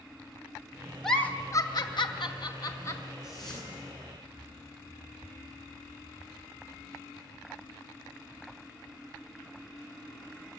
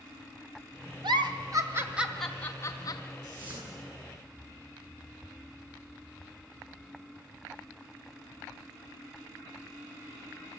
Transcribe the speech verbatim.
(no speech)